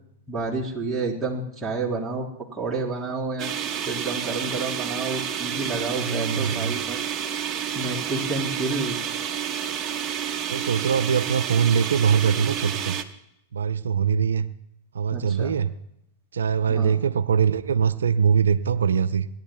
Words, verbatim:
बारिश हुई है, एकदम चाय बनाओ, पकौड़े बनाओ या एकदम गरम गरम बनाओ, टीवी लगाओ, बैठो भाई मस्त, नेटफ्लिक्स एंड चिल। मैं सोच रहा हूँ अभी अपना फ़ोन लेके बाहर बैठूंगा छत पे। बारिश तो हो नहीं रही है, हवा चल अच्छा। रही है। चाय वाय हाँ। लेके पकौड़े लेके मस्त एक मूवी देखता हूँ बढ़िया सी।